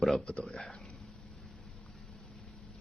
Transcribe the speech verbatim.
Правда твоя.